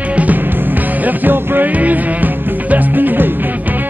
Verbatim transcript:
If you're brave, best behave.